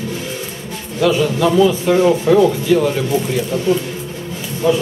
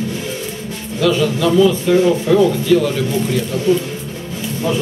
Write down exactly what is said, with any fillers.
Даже на Monster of Rock делали буклет, а тут